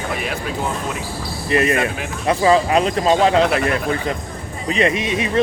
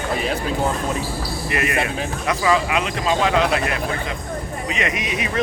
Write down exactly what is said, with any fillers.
Oh yeah, it's been going forty. Yeah, yeah, yeah. Minutes. That's why I, I looked at my watch. I was like, yeah, forty-seven. But yeah, he he really.